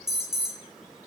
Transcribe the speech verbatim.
(no speech)